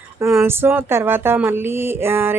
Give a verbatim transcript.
ఆహ్, సో, తర్వాత మళ్ళీ ఆహ్,